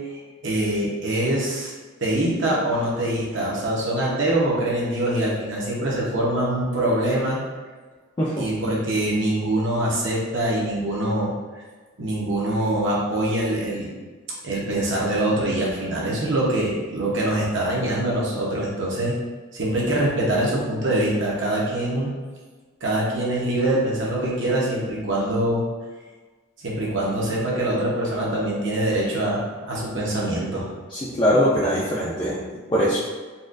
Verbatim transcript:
eh, es teísta o no teísta, o sea, son ateos o creen en Dios y al final siempre se forma un problema y porque ninguno acepta y ninguno, ninguno apoya el, el, el pensar del otro y al final eso es lo que, lo que nos está dañando a nosotros. Entonces, siempre hay que respetar esos puntos de vista. Cada quien, cada quien es libre de pensar lo que quiera siempre y cuando, siempre y cuando sepa que la otra persona también tiene derecho a, a su pensamiento. Sí, claro, lo que era diferente. Por eso.